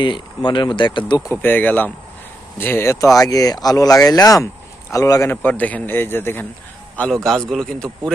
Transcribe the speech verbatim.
মনের মধ্যে একটা দুঃখ পেয়ে গেলাম যে এত আগে আলো লাগাইলাম, আলো লাগানোর পর দেখেন এই যে দেখেন আলো গাছগুলো কিন্তু পুরো